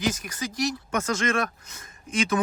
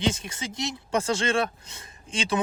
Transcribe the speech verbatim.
водійських сидінь пасажира і тому